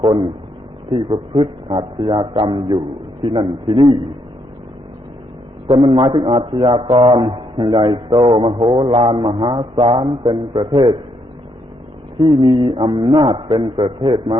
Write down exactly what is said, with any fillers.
คนที่ประพฤติอาชญากรรมอยู่ที่นั่นที่นี่แต่มันหมายถึงอาชญากรใหญ่โตมโหฬารมหาศาลเป็นประเทศที่มีอำนาจเป็นประเทศม